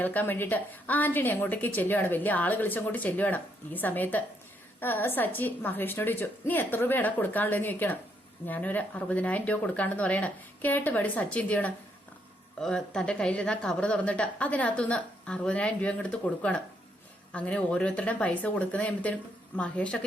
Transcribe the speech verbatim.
കേൾക്കാൻ വേണ്ടിയിട്ട് ആന്റണി അങ്ങോട്ടേക്ക് ചെല്ലുവാണ്. വലിയ ആള് കളിച്ചങ്ങോട്ട് ചെല്ലുവാണ്. ഈ സമയത്ത് സച്ചി മഹേഷിനോട് ചോദിച്ചു, നീ എത്ര രൂപയാണ് കൊടുക്കാനുള്ളതെന്ന് ചോദിക്കണം. ഞാനൊരു അറുപതിനായിരം രൂപ കൊടുക്കാണെന്ന് പറയണ കേട്ടപാടി സച്ചി എന്ത് ചെയ്യണം, തന്റെ കയ്യിലിരുന്ന കവർ തുറന്നിട്ട് അതിനകത്തുനിന്ന് അറുപതിനായിരം രൂപ എടുത്ത് കൊടുക്കുകയാണ്. അങ്ങനെ ഓരോരുത്തരുടെയും പൈസ കൊടുക്കുന്ന കഴിയുമ്പോഴത്തേനും മഹേഷൊക്കെ